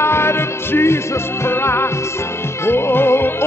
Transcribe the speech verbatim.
of Jesus Christ. Oh,